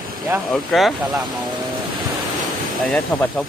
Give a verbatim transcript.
Ya. Oke. Okay. Kalau mau lihat sobat-sobat